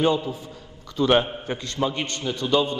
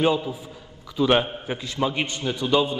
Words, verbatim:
Miotów, które w jakiś magiczny, cudowny